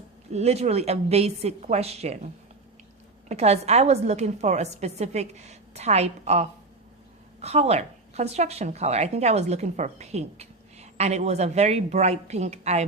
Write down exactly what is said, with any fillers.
literally a basic question, because I was looking for a specific type of color, construction color. I think I was looking for pink, and it was a very bright pink. I